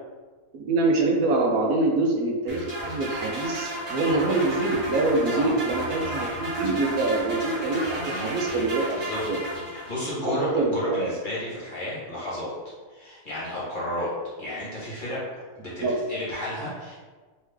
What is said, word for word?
احنا مش هنكدب على بعضنا، الجزء من التاريخ الحقبه الحديث هو المهم المفيد، ده هو المفيد يعني احنا في جزء ده التاريخ الحديث اللي هو بالظبط. بص، الكوره الكوره بالنسبه لي في الحياه لحظات يعني او قرارات. يعني انت في فرق بت- بتتقلب حالها